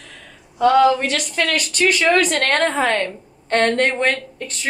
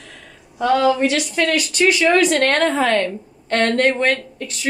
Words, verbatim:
Uh, we just finished two shows in Anaheim, and they went extremely